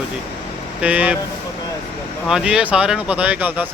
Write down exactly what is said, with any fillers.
जी। ਤੇ ਹਾਂਜੀ ਇਹ ਸਾਰਿਆਂ ਨੂੰ ਪਤਾ ਇਹ ਗੱਲ ਦਾ